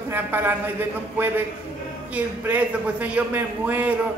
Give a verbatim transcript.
Me han parado y no puede ir preso, pues yo me muero.